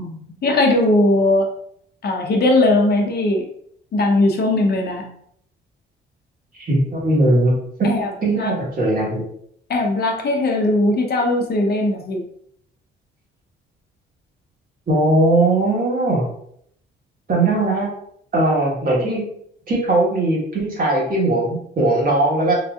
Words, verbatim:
พี่เคยดูเอ่อ Hidden Love ไหมที่ดังอยู่ช่วงหนึ่งเลยนะคิดว่ามีเลยแอบไม่น่าจะเคยนะแอบรักให้เธอรู้ที่เจ้ารู้ซื้อเล่นนะพี่โอ้จำได้แล้วเออเหมือนที่ที่เขามีพี่ชายที่หวงหวงน้องแล้วก็